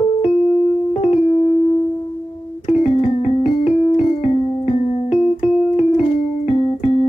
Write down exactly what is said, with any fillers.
(no speech)